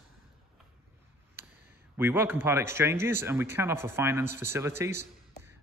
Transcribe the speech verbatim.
We welcome part exchanges and we can offer finance facilities.